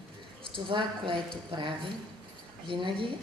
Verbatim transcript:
В това, което прави, винаги